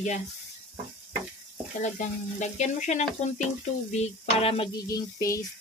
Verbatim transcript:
Yan. Talagang lagyan mo siya ng kunting tubig para magiging paste